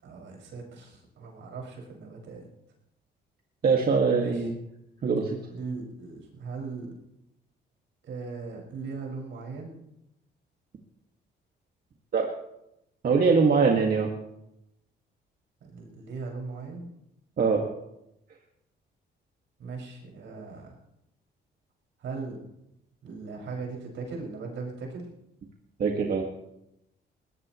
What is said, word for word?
اه يا ساتر، انا ما اعرفش في النباتات. لا شا... يعني حاجة بسيطة. ال- هل آه ليها لون معين؟ لا، أو ليه لون معين يعني اه. ليها لون معين. اه. ماشي. آه هل الحاجة دي بتتاكل، النبات ده بيتاكل؟ ده كده.